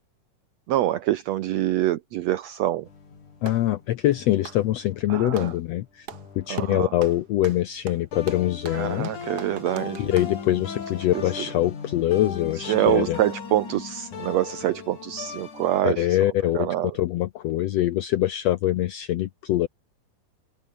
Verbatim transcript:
Não, a questão de de versão. Ah, é que assim, eles estavam sempre Ah. melhorando, né. Eu tinha Aham. lá o o M-S-N padrãozão, Caraca, é e verdade. aí depois você podia baixar o Plus, eu acho que Tinha o era. sete ponto c negócio sete ponto cinco, eu acho, se eu não É, tô oito enganado. ponto alguma coisa, e aí você baixava o M-S-N Plus